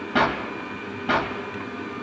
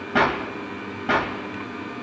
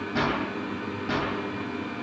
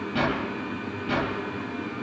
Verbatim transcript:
(no speech)